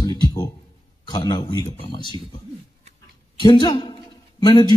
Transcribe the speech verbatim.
political khana we ga pa ma shi ga pa kenja mane